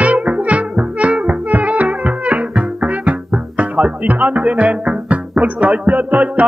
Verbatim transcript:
Halt dich an den Händen und streich dir durch